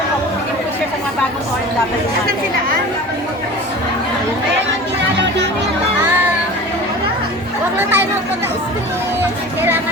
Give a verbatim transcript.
Hindi po share sa mga bagong O F W natin. Saan sila? Ayan ang ginagawa namin. Huwag lang tayo magpaka-stress. Kailangan